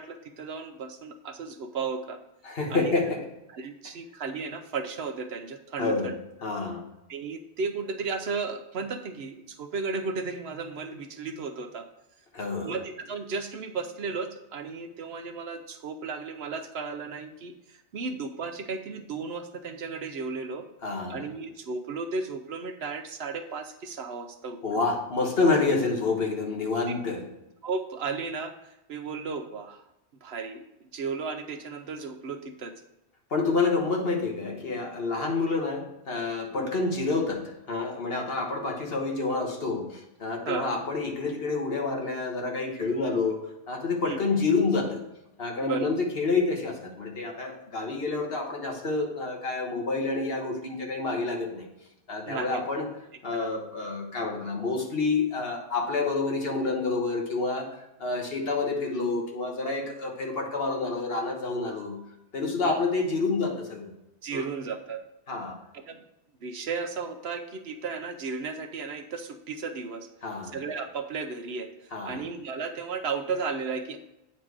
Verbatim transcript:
वाटलं तिथं जाऊन बसून असं झोपावं का? आणि खालची खाली आहे ना फरशा होत्या त्यांच्या थंड-थंड. बरं. हां. आणि ते कुठेतरी असं म्हणतात ना, की झोपेकडे कुठेतरी माझं मन विचलित होत होता. मग हां. तिथे जाऊन जस्ट मी बसलेलोच आणि तेव्हा जे मला झोप लागली मलाच कळालं नाही, की मी दुपारचे काहीतरी दोन वाजता त्यांच्याकडे जेवलेलो हां. आणि झोपलो ते झोपलो मी डायरेक्ट साडे पाच की सहा वाजता उठलो. वाह! मस्त झाली असेल झोप एकदम आणि निवांत. झोप आली ना, मी बोललो, "वाह! भारी." जेवलो आणि त्याच्यानंतर झोपलो तिथंच. पण तुम्हाला गंमत माहिती आहे का, की अ, लहान मुलं ना अ, पटकन जिरवतात. हां, म्हणजे आता आपण पाचवी सहावी जेव्हा असतो, अ, तेव्हा हां. आपण इकडे-तिकडे उड्या मारल्या, जरा काही खेळून आलो, आता ते हं. पटकन जिरून जातं. अ, कारण मुलांचे बरोबर. खेळही तसे असतात. म्हणजे ते आता गावी गेल्यावर तर आपण जास्त अ, काय मोबाईल आणि या गोष्टींच्या काही मागे लागत नाही. अ, त्यामुळे नाही. आपण ते अ, खरं. अ, काय म्हणतात त्याला मोस्टली अ, आपल्या बरोबरीच्या मुलांबरोबर किंवा अ, शेतामध्ये फिरलो किंवा जरा एक अ, फेरफटका मारून आलो, रानात जाऊन आलो, तरी सुद्धा हं. आपलं ते जिरून जातं सगळं. हं. जिरून जातात. हां, आता विषय असा होता, की तिथं आहे ना जिरण्यासाठी आहे ना एकतर सुट्टीचा दिवस. हां, सगळे आपापल्या घरी आहेत हां. आणि मला तेव्हा डाऊटच आलेला आहे, की